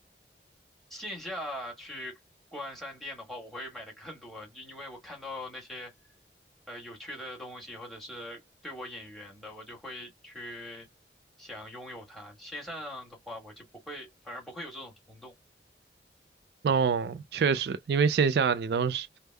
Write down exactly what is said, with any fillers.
线下去逛商店的话，我会买的更多，就因为我看到那些呃有趣的东西，或者是对我眼缘的，我就会去想拥有它。线上的话，我就不会，反而不会有这种冲动。哦，确实，因为线下你能是